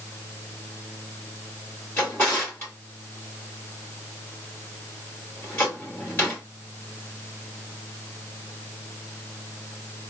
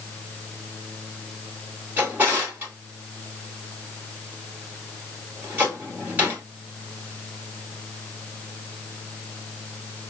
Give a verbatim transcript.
(no speech)